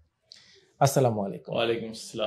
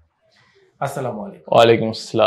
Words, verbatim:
আসসালামু আলাইকুম। ওয়ালাইকুম আসসালাম।